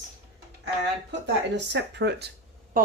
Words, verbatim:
and put that in a separate